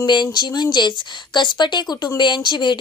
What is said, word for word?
कुटुंबियांची म्हणजेच कसपटे कुटुंबियांची भेट